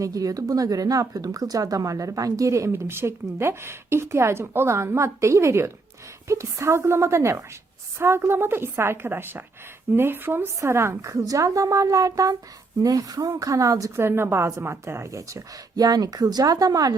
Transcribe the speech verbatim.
giriyordu. Buna göre ne yapıyordum? Kılcal damarları ben geri emilim şeklinde ihtiyacım olan maddeyi veriyordum. Peki salgılamada ne var? Salgılamada ise arkadaşlar nefronu saran kılcal damarlardan nefron kanalcıklarına bazı maddeler geçiyor. Yani kılcal damarlar